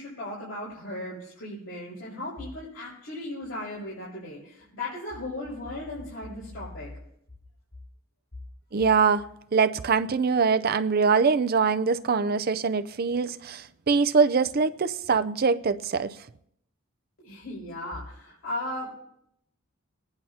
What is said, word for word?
should talk about herbs, treatments, and how people actually use Ayurveda today. That is a whole world inside this topic. Yeah, let's continue it. I'm really enjoying this conversation. It feels peaceful, just like the subject itself. Yeah. Uh,